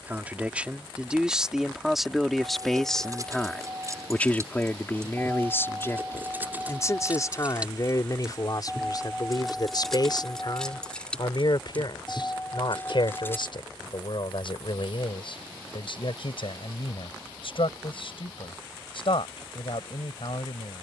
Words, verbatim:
contradiction, deduce the impossibility of space and time, which he declared to be merely subjective. And since his time, very many philosophers have believed that space and time are mere appearance, not characteristic of the world as it really is. Yakita and Nina, struck with stupor, stopped without any power to move.